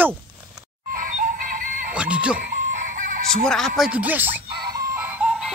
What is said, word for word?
Wadidaw! Wadidaw! Suara apa itu, guys?